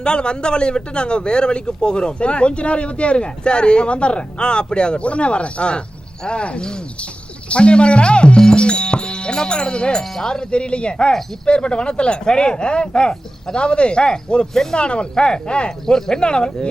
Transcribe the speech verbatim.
என்றால் வந்த வழியை விட்டு நாங்க வேற வழிக்கு போகிறோம். சரி கொஞ்ச நேரம் இவத்தே இருங்க. சரி நான் வந்துறேன். ஆ அப்படி ஆகட்டும். உடனே வரேன். ஆ பண்டிகை மரகடா என்னப்பா நடக்குது? யாருன்னு தெரியலங்க. இப்பேற்பட்ட வனத்துல சரி அதாவது ஒரு பெண்ணானவள் ஒரு பெண்ணானவள்